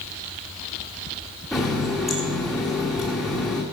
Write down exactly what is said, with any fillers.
(no speech)